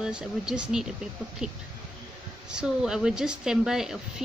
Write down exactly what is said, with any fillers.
I would just need a paper clip. So I will just stand by a few